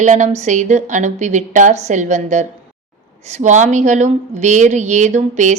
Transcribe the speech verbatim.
ஏளனம் செய்து அனுப்பிவிட்டார் செல்வந்தர். சுவாமிகளும் வேறு ஏதும் பேச